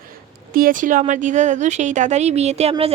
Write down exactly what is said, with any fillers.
দিয়েছিল আমার দিদা দাদু, সেই দাদারই বিয়েতে আমরা